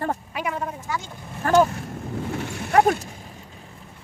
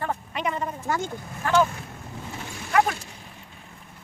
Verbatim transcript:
थांबा. ऐका मला थांबा. थांबा. कापून